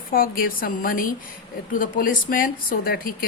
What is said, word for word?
Fogg gave some money to the policeman so that he can